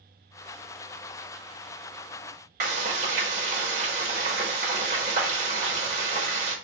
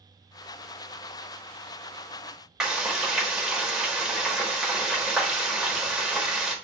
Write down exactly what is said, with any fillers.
(no speech)